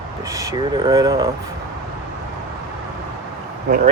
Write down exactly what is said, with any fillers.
Just sheared it right off. Went right